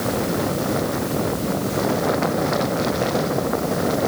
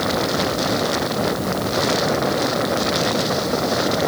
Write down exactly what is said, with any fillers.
(no speech)